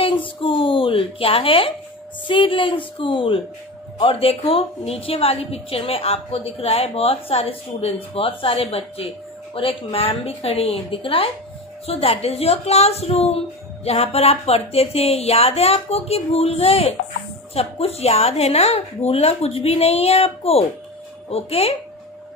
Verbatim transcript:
School क्या है? Seedling school. और देखो नीचे वाली पिक्चर में आपको दिख रहा है बहुत सारे स्टूडेंट्स, बहुत सारे बच्चे और एक मैम भी खड़ी है, दिख रहा है? So that is your classroom, जहाँ पर आप पढ़ते थे। याद है आपको कि भूल गए? सब कुछ याद है ना? भूलना कुछ भी नहीं है आपको। Okay okay?